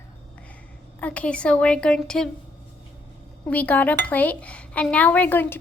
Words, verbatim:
Okay, so we're going to, we got a plate, and now we're going to